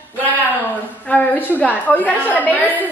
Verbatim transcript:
What I got on? All right, what you got? Oh, you gotta show the baby.